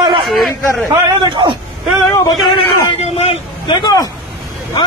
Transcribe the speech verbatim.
चोरी कर रहे हैं। हाँ ये देखो, ये देखो बकरे देखो, देखो